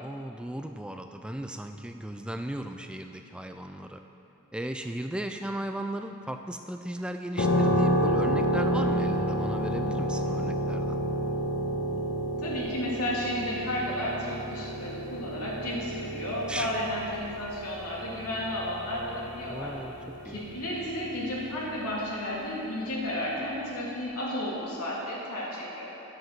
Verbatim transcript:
Aa, doğru bu arada. Ben de sanki gözlemliyorum şehirdeki hayvanları. Eee, şehirde yaşayan hayvanların farklı stratejiler geliştirdiği böyle örnekler var mı elinde? Bana verebilir misin örneklerden? Tabii ki mesela şehirde kargalar trafik ışıklarını kullanarak gemi sürüyor. Sağlayan kanalizasyonlarda güvenli alanlar olabiliyorlar. Aa, çok iyi. Kirpiler ise gece park ve bahçelerde yiyecek ararken trafiğin az olduğu saatleri tercih ediyor.